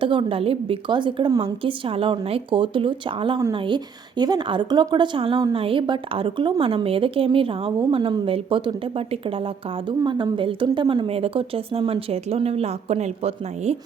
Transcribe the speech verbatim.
జాగ్రత్తగా ఉండాలి. బికాజ్ ఇక్కడ మంకీస్ చాలా ఉన్నాయి, కోతులు చాలా ఉన్నాయి. ఈవెన్ అరకులో కూడా చాలా ఉన్నాయి. బట్ అరకులో మన మీదకేమీ రావు మనం వెళ్ళిపోతుంటే. బట్ ఇక్కడ అలా కాదు, మనం వెళ్తుంటే మన మీదకి వచ్చేస్తున్నాయి, మన చేతిలో ఉన్నవి లాక్కొని వెళ్ళిపోతున్నాయి.